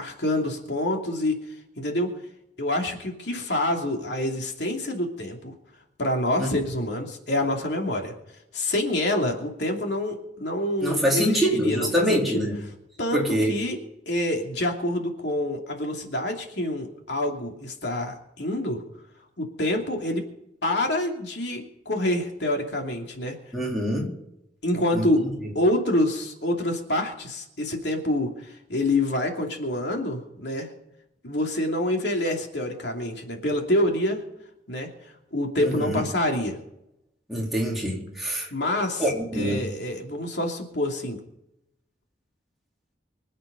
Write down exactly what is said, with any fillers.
marcando os pontos e, entendeu? Eu acho que o que faz a existência do tempo para nós, seres humanos, é a nossa memória. Sem ela, o tempo não... Não, não faz sentido, justamente, né? Tanto Porque... que, é, de acordo com a velocidade que um, algo está indo, o tempo, ele para de correr, teoricamente, né? Uhum. Enquanto uhum. outros, outras partes, esse tempo, ele vai continuando, né? Você não envelhece, teoricamente, né? Pela teoria, né? O tempo uhum. não passaria. Entendi. Mas, é, é, vamos só supor assim,